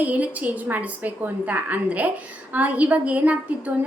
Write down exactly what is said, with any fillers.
ಏನಕ್ಕೆ ಚೇಂಜ್ ಮಾಡಿಸ್ಬೇಕು ಅಂತ ಅಂದರೆ ಇವಾಗ ಏನಾಗ್ತಿತ್ತು ಅಂದರೆ